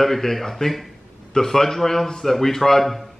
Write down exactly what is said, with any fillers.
Okay, I think the fudge rounds that we tried